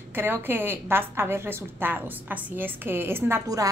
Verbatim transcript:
creo que vas a ver resultados. Así es que es natural